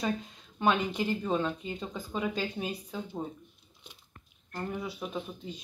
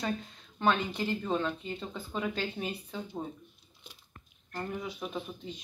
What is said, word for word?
Маленький ребенок, ей только скоро пять месяцев будет. Он уже что-то тут ищет.